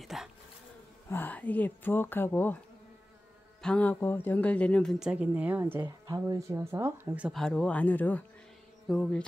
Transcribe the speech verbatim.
와, 이게 부엌하고 방하고 연결되는 문짝이네요. 이제 밥을 지어서 여기서 바로 안으로 여기를